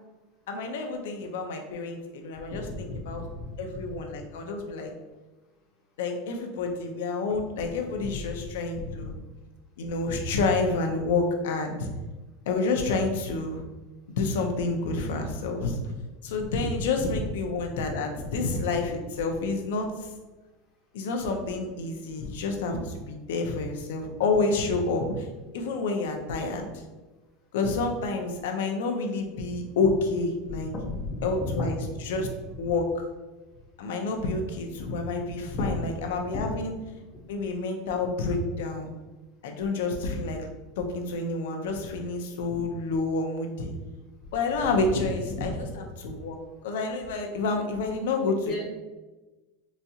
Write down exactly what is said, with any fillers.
I might not even think about my parents alone. I might just think about everyone. Like I'll just be like, like everybody, we are all like everybody's just trying to, you know, strive and work hard, and we're just trying to do something good for ourselves. So then it just make me wonder that this life itself is not it's not something easy. You just have to be there for yourself. Always show up, even when you are tired. Because sometimes I might not really be okay, like health wise, to just work. I might not be okay too. I might be fine. Like I might be having maybe a mental breakdown. I don't just feel like talking to anyone. I'm just feeling so low or moody. But I don't have a choice. I just have to work. Because I know if I if I if I did not go to